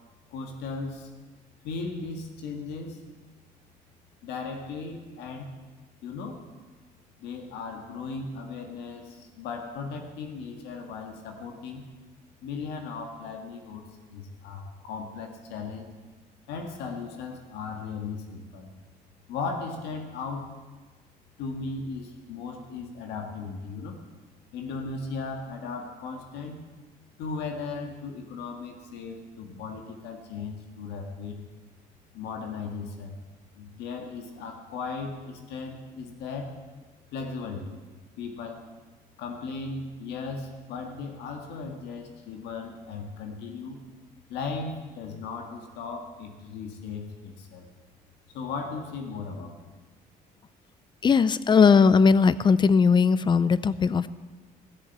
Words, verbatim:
coastals feel these changes directly, and you know they are growing awareness but protecting nature while supporting million of livelihoods is a complex challenge, and solutions are really simple. What stand out to me is most is adaptability. You know, Indonesia adapt constant to weather, to economic shift, to political change, to rapid modernization. There is a quiet strength is that flexibility. People complain, yes, but they also adjust, rebel, and continue. Life does not stop; it reshapes itself. So, what do you say more about Yes, uh, I mean, like continuing from the topic of